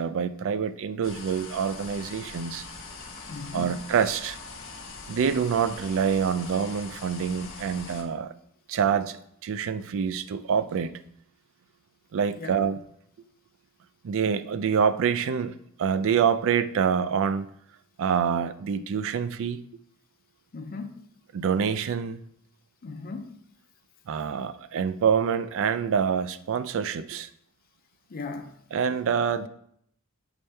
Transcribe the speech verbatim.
uh, by private individual organizations or trust. They do not rely on government funding and uh, charge tuition fees to operate. Like Yeah. uh, the the operation, uh, they operate uh, on uh, the tuition fee, donation, uh, empowerment, and uh, sponsorships. Yeah. And uh,